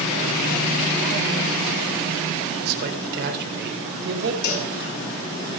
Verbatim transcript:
Despite the catastrophe, he lived there.